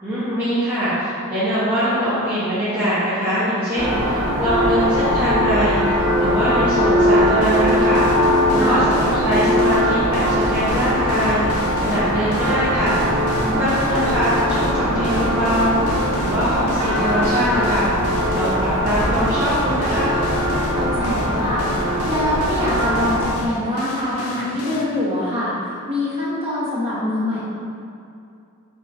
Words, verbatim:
อืมมีค่ะแนะนำว่าให้ลองเปลี่ยนบรรยากาศนะคะอย่างเช่นลองเดินเส้นทางใหม่หรือว่าในสวนสาธารณะค่ะหรือว่าใช้สมาธิแบบสแกนร่างกายขณะเดินก็ได้ค่ะบางคนนะคะชอบฟังเพลงเบาๆหรือว่าฟังเสียงธรรมชาติค่ะลองปรับตามความชอบดูนะคะ เข้าใจแล้วค่ะแล้วถ้าอยากจะลองสแกนร่างกายขณะที่เดินอยู่อะค่ะมีขั้นตอนสำหรับมือใหม่